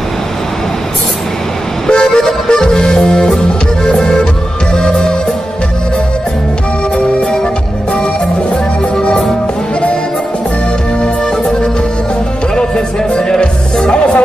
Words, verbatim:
Buenas noches, señores. Vamos a